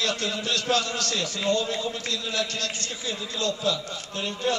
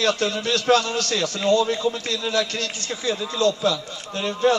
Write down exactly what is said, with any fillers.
Det blir spännande att se, för nu har vi kommit in i det där kritiska skedet i loppen där det är väldigt